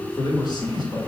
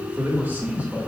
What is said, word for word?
Podemos sim,